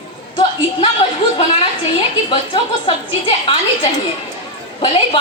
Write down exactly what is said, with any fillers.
तो इतना मजबूत बनाना चाहिए कि बच्चों को सब चीजें आनी चाहिए, भले ही